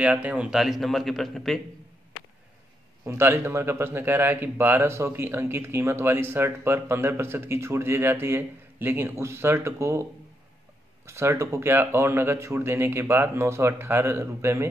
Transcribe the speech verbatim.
आते हैं उनतालीस नंबर के प्रश्न पे। उनतालीस नंबर का प्रश्न कह रहा है कि बारह सौ की अंकित कीमत वाली शर्ट पर पंद्रह प्रतिशत की छूट दी जाती है, लेकिन उस शर्ट को शर्ट को क्या और नगद छूट देने के बाद नौ सौ अट्ठारह रुपये में